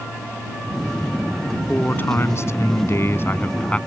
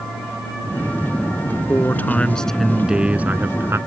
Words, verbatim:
Four times ten days I have passed.